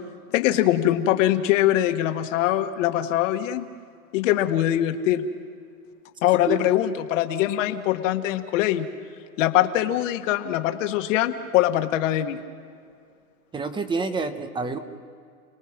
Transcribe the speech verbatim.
de que se cumplió un papel chévere, de que la pasaba, la pasaba bien y que me pude divertir. Ahora te pregunto, ¿para ti qué es más importante en el colegio? ¿La parte lúdica, la parte social o la parte académica? Creo que tiene que haber